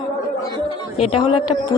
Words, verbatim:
এটা হলো একটা